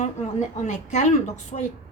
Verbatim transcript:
on est, on est calme, donc soyez